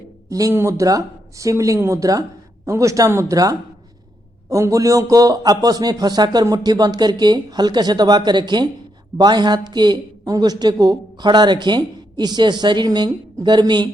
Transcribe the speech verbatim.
लिंग मुद्रा, शिवलिंग मुद्रा, अंगुष्ठा मुद्रा। उंगलियों को आपस में फंसाकर मुट्ठी बंद करके हल्के से दबा कर रखें। बाएं हाथ के अंगूठे को खड़ा रखें। इससे शरीर में गर्मी